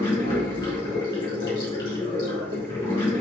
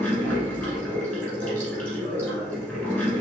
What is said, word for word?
(no speech)